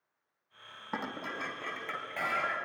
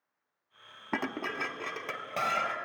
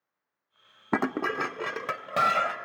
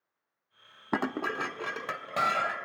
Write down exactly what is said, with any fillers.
(no speech)